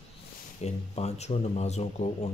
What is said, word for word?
इन पांचों नमाज़ों को